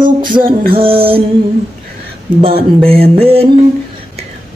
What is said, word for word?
lúc giận hờn bạn bè mến